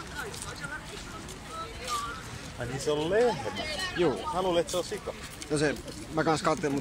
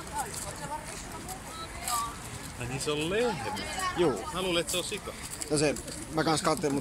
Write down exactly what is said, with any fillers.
Ai niin se on lehmä. Joo. Mä luulen, että se on sika. No se, mä kans katselin,